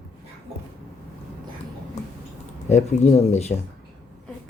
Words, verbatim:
F 이는 몇이야?